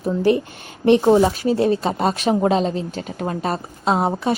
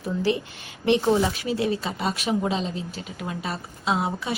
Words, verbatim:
వస్తుంది. మీకు లక్ష్మీదేవి కటాక్షం కూడా లభించేటటువంటి అవకాశం